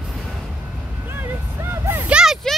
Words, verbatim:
thirty-seven. Guys,